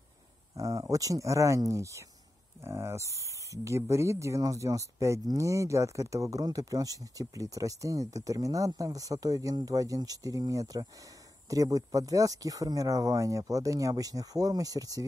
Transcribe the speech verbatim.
Очень ранний гибрид, девяносто девяносто пять дней для открытого грунта и пленочных теплиц. Растение детерминантное, высотой один и два — один и четыре метра. Требует подвязки и формирования. Плоды необычной формы, сердцевидные.